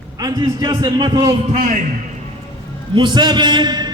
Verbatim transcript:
And it's just a matter of time. Museveni